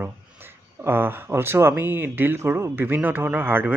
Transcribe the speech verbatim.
also আমি ডিল কৰোঁ বিভিন্ন ধৰণৰ হাৰ্ডৱেৰ